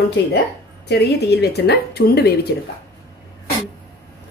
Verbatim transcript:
ചെയ്ത് ചെറിയ തീയിൽ വെച്ചെന്ന് ചുണ്ട് വേവിച്ചെടുക്കാം.